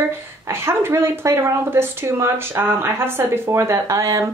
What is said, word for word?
I haven't really played around with this too much. Um, I have said before that I am